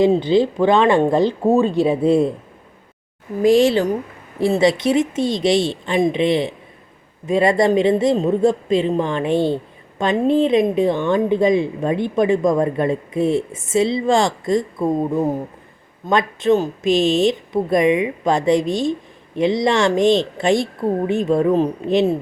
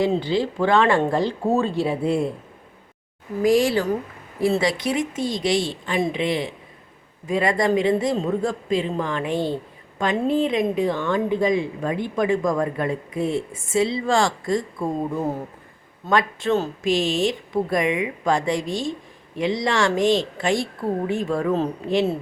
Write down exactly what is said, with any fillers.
என்று புராணங்கள் கூறுகிறது. மேலும் இந்த கிருத்திகை அன்று விரதமிருந்து முருகப்பெருமானை பன்னிரண்டு ஆண்டுகள் வழிபடுபவர்களுக்கு செல்வாக்கு கூடும் மற்றும் பேர், புகழ், பதவி எல்லாமே கைகூடி வரும் என்று